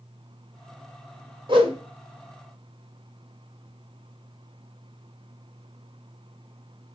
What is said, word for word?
(no speech)